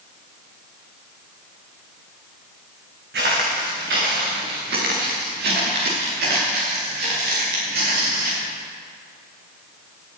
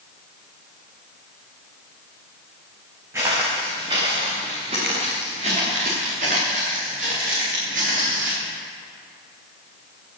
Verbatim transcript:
(no speech)